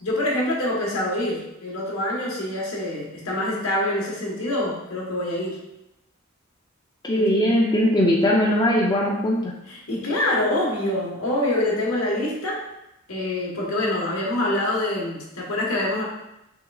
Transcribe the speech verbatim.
Yo, por ejemplo, tengo pensado ir el otro año, si ya se está más estable en ese sentido, creo que voy a ir. Qué bien, tienes que invitarme nomás y vamos juntas. Y claro, obvio, obvio que te tengo en la lista, eh, porque bueno, habíamos hablado de, ¿te acuerdas que habíamos